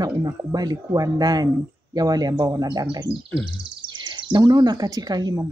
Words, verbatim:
unakubali kuwa ndani ya wale ambao wanadanganya. Mm-hmm. Na unaona katika hii mambo